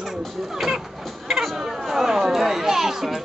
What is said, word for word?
Oh, yeah,